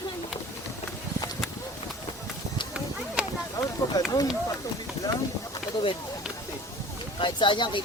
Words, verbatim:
Dapat po ganun, patuwid lang. Patuwid. Kahit saan yan,